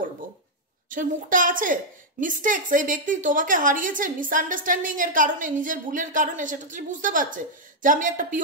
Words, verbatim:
বলবো, সে মুখটা আছে। মিস্টেক, সেই ব্যক্তি তোমাকে হারিয়েছে মিসআন্ডারস্ট্যান্ডিং এর কারণে, নিজের ভুলের কারণে, সেটা তো বুঝতে পারছে যে আমি একটা